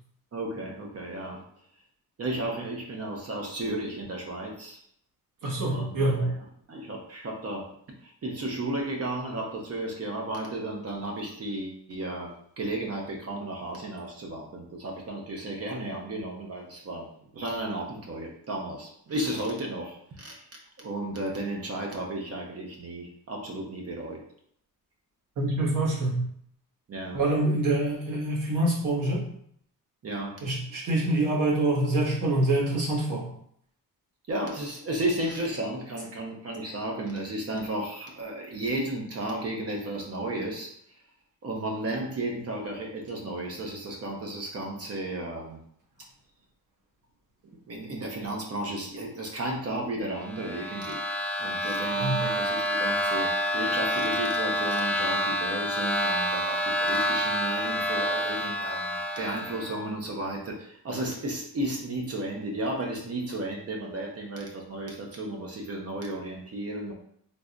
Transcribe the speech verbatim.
Okay, okay, ja. Ja, ich auch, ich bin aus, aus Zürich in der Schweiz. Ach so, ja. Ja, ja. Ich habe ich hab da, bin zur Schule gegangen, habe da zuerst gearbeitet und dann habe ich die, die äh, Gelegenheit bekommen, nach Asien auszuwandern. Das habe ich dann natürlich sehr gerne angenommen, weil es war, es war ein Abenteuer damals. Ist es heute noch. Und äh, den Entscheid habe ich eigentlich nie, absolut nie bereut. Kann ich mir vorstellen. Vor Ja, allem in der äh, Finanzbranche, ja. da stelle ich mir die Arbeit auch sehr spannend und sehr interessant vor. Ja, es ist, es ist interessant, kann, kann, kann ich sagen. Es ist einfach äh, jeden Tag irgendetwas Neues und man lernt jeden Tag auch etwas Neues. Das ist das, Gan- das, ist das Ganze ähm, in, in der Finanzbranche. Ist, das ist kein Tag wie der andere irgendwie. Und äh, wenn man, wenn man sich die ganze wirtschaftliche Situation anschaut, die Börsen und auch die politischen äh, Info- ähm, Beeinflussungen und so weiter, also es, es ist nie zu Ende. Die Arbeit ist nie zu Ende. Man lernt immer etwas Neues dazu, man muss sich wieder neu orientieren.